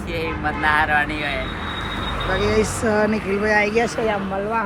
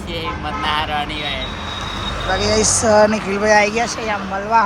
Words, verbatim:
હિંમત ના હારવાની હોય. બાકી ગાઈસ નિખિલભાઈ આવી ગયા છે અહીંયા મળવા.